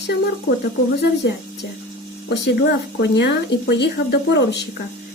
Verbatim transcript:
Марко такого завзяття? Осідлав коня і поїхав до поромщика.